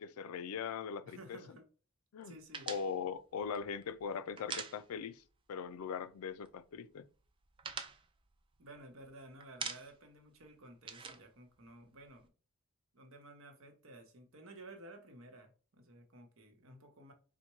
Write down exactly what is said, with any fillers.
que se reía de la tristeza, Sí, sí. o, o la gente podrá pensar que estás feliz, pero en lugar de eso estás triste. Bueno, es verdad, ¿no? La verdad depende mucho del contexto, ya como que uno, bueno, ¿dónde más me afecta? Así, entonces, no, yo, la verdad, la primera, o sea, como que es un poco más